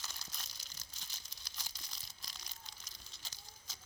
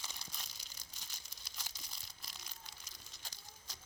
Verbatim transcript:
(no speech)